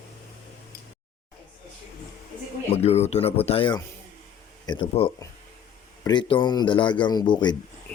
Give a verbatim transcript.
Magluluto na po tayo. Ito po, pritong dalagang bukid.